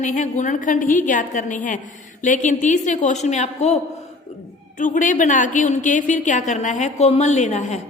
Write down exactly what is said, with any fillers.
हैं, गुणनखंड ही ज्ञात करने हैं। लेकिन तीसरे क्वेश्चन में आपको टुकड़े बना के उनके फिर क्या करना है, कॉमन लेना है।